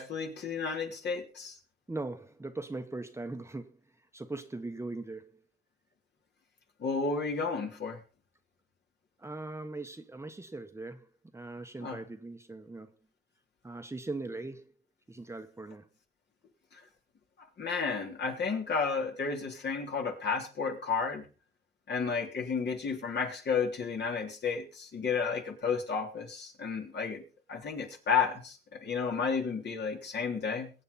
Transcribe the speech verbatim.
to the United States? No, that was my first time going. Supposed to be going there. Well, what were you going for? Uh, my si- uh, my sister is there. Uh, she Oh, invited me, so you know, uh, she's in L A. She's in California. man, I think uh, there's this thing called a passport card, and like it can get you from Mexico to the United States. You get it at like a post office, and like it, I think it's fast. You know, it might even be like same day.